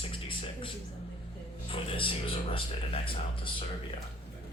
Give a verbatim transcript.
sixty-six. For this, he was arrested and exiled to Serbia.